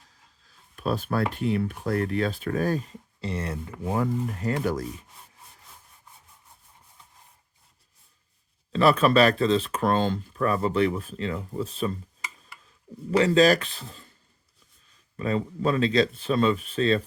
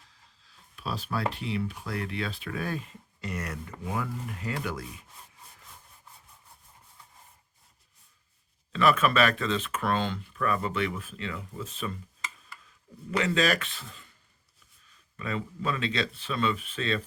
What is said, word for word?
Plus, my team played yesterday and won handily. And I'll come back to this Chrome probably with, you know, with some Windex. But I wanted to get some of C F